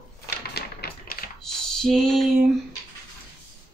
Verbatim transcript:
și